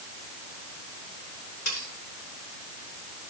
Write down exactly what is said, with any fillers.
(no speech)